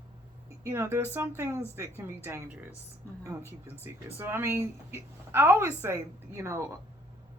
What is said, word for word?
you know, there's some things that can be dangerous mm-hmm. when keeping secrets. So, I mean, I always say, you know,